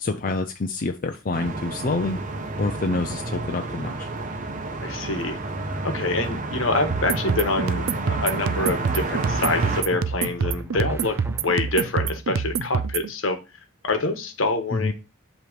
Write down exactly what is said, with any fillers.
so pilots can see if they're flying too slowly or if the nose is tilted up too much. I see. Okay, and you know, I've actually been on a number of different sizes of airplanes, and they all look way different, especially the cockpits. So, are those stall warning